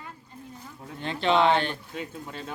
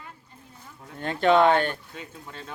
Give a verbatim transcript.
ยังจอย